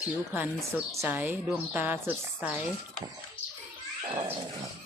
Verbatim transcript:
ผิวพรรณสดใสดวงตาสดใส